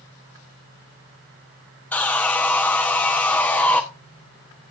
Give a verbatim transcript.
(no speech)